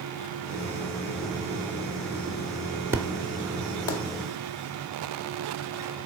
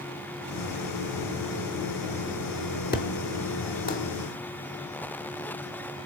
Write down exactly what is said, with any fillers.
(no speech)